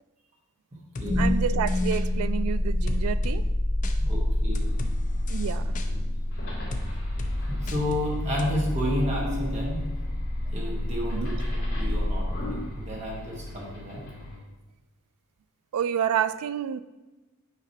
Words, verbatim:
I'm Okay. just actually explaining you the ginger tea. Okay. Yeah. So I'm just going and asking them if they want to drink tea or not only. Then I'm just coming back. Oh, you are asking.